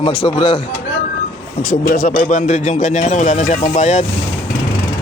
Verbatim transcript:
Magsobra. Magsobra sa five hundred yung kanyang ano, wala na siya pambayad.